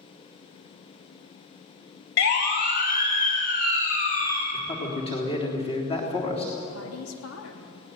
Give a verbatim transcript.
Public utility identified that for us.